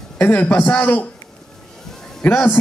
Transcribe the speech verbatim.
en el pasado. Gracias.